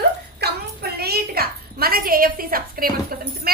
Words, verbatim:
complete గా మన JFC subscribers కోసం